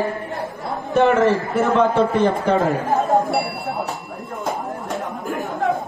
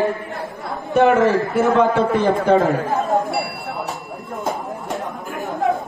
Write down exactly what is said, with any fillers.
third right, Kirba Tottiyam, third right.